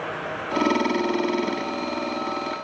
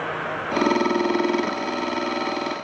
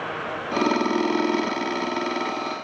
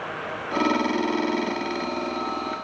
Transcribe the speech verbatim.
(no speech)